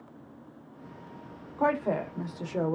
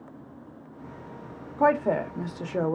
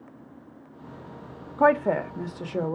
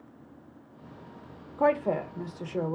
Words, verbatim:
Quite fair, Mister Sherwood.